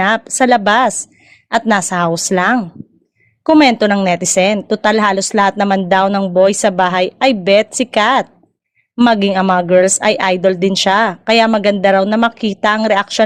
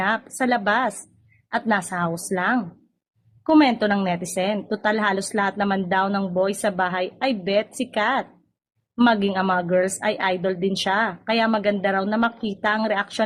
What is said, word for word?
sa labas at nasa house lang. Komento ng netizen, total halos lahat naman daw ng boy sa bahay ay bet si Kat. Maging ang mga girls ay idol din siya, kaya maganda raw na makita ang reaksyon